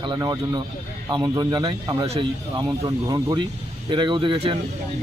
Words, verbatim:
খেলা নেওয়ার জন্য আমন্ত্রণ জানাই, আমরা সেই আমন্ত্রণ গ্রহণ করি। এর আগেও দেখেছেন